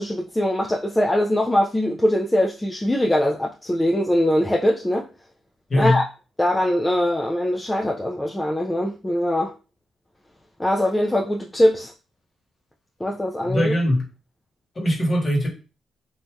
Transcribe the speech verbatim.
Beziehung macht, das ist ja alles nochmal viel, potenziell viel schwieriger, das abzulegen, so ein Habit, ne? Ja. Naja, daran äh, am Ende scheitert das wahrscheinlich, ne? Ja. Ja, hast auf jeden Fall gute Tipps, was das angeht. Sehr gerne. Hab mich gefreut, welche Tipps.